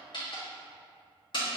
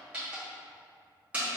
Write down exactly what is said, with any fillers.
(no speech)